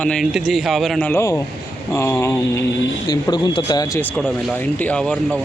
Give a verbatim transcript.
మన ఇంటిది ఆవరణలో ఇంపుడు గుంత తయారు చేసుకోవడం ఎలా, ఇంటి ఆవరణలో